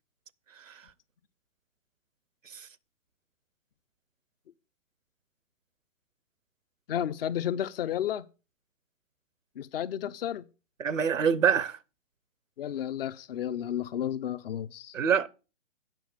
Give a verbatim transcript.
ها مستعد عشان تخسر؟ يلا مستعد تخسر؟ يا عم عين عليك بقى. يلا يلا اخسر، يلا يلا خلاص بقى خلاص. لا